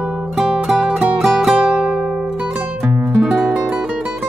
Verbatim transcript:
(no speech)